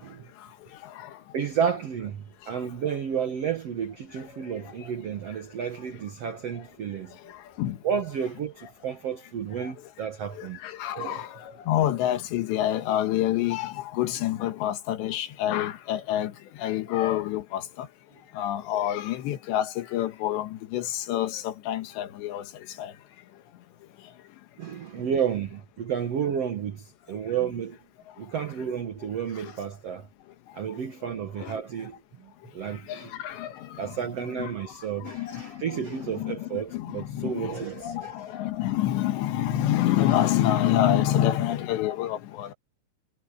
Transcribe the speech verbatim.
Exactly. And then you are left with a kitchen full of ingredients and a slightly disheartened feelings. What's your go-to comfort food when that happens? Oh, that's easy. I, a really good simple pasta dish, egg, egg, aglio pasta, uh, or maybe a classic uh, bolognese, uh, sometimes family or satisfying. Yeah, you can go wrong with a well-made. You can't go wrong with a well-made pasta. I'm a big fan of a hearty like lasagna myself. Takes a bit of effort, but so worth it. Last, uh, yeah, it's a definite level of work.